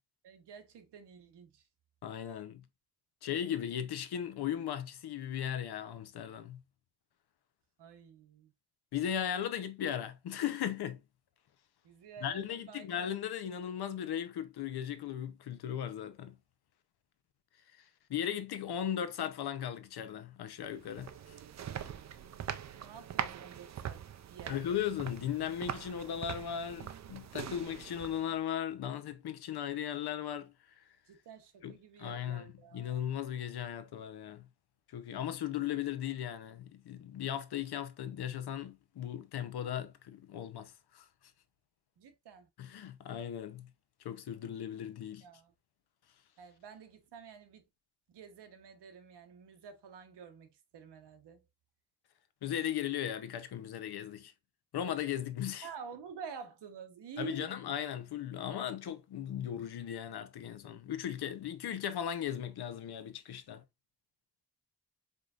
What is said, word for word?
Yani gerçekten ilginç. Aynen. Şey gibi yetişkin oyun bahçesi gibi bir yer ya Amsterdam. Ay. Vizeyi ayarla da git bir ara. Bizi Berlin'e ayarladım gittik. ben. Berlin'de de inanılmaz bir rave kültürü, gece kulübü kültürü var zaten. Bir yere gittik on dört saat falan kaldık içeride aşağı yukarı. Ne yapıyorsun on dört saat bir yerde? Takılıyorsun. Dinlenmek için odalar var. Takılmak için odalar var. Dans etmek için ayrı yerler var. Cidden şaka Çok- gibi yerler Aynen. ya. İnanılmaz bir gece hayatı var ya. Çok iyi. Ama sürdürülebilir değil yani. Bir hafta iki hafta yaşasan bu tempoda olmaz. Cidden. Aynen. Çok sürdürülebilir değil. Ya. Yani ben de gitsem yani bir gezerim ederim yani müze falan görmek isterim herhalde. Müzeye de giriliyor ya. Birkaç gün müzede gezdik. Roma'da gezdik müzeyi. Ha onu da yaptınız. Tabii canım İyi. aynen full ama çok yorucuydu yani artık en son. Üç ülke, iki ülke falan gezmek lazım ya bir çıkışta.